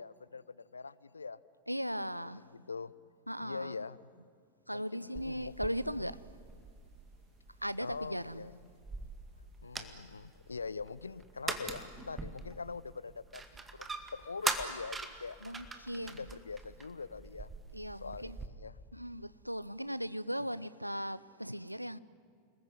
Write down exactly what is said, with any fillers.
bener-bener merah gitu ya? Iya. Gitu. Uh-huh. Iya ya. Kalau di sini, kalau itu enggak ada oh, iya. Hmm. Iya iya mungkin kenapa ya? Bukan, mungkin karena udah beradaptasi sepuluh kali ya. Ya. Hmm. Udah terbiasa juga kali ya. Iya, soal ininya. Hmm, betul. Mungkin ada juga wanita pesisir yang